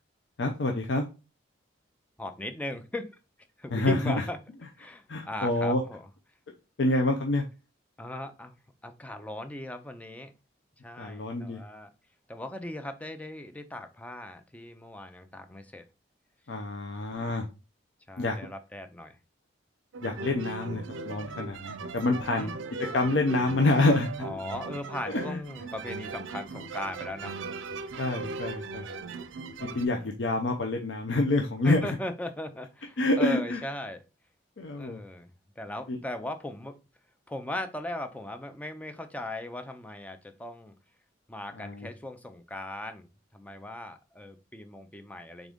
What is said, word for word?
ครับ สวัสดีครับ หอบนิดหนึ่ง วิ่งมา อา อ๋อ ครับผม เป็นไงบ้างครับเนี่ย? เออ อา อากาศร้อนดีครับวันนี้ ใชอา่ กาศร้อนดี แต่ว่า แต่ว่าก็ดีครับ ได้ ได้ ได้ตากผ้าที่เมื่อวานยังตากไม่เสร็จ อา ใช่ อยาก ได้รับแดดหน่อย อยากเล่นน้ำเลยครับ ร้อนขนาดนี้ แต่มันผ่านกิจกรรมเล่นน้ำ มานา อ๋อ เออ ผ่านช่วงประเพณีสำคัญสงกรานต์ไปแล้วเนาะ ใช่ ๆ ๆ จริง ๆ อยากหยุดยาวมากกว่าเล่นน้ำ เรื่องของเรื่อง เออ ใช่ เอเออ อ แต่แล้ว จริง แต่ว่าผม ม ผมว่าตอนแรกอะผมอะไม่ ไม่ ไม่เข้าใจว่าทำไมอะจะต้องมาอกันแค่า ช่วงสงกรานต์ ทำไมว่า เอ่อ ปีมงปีใหม่อะไร